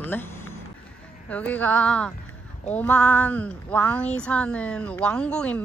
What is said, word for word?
없네. 여기가 오만 왕이 사는 왕궁입니다.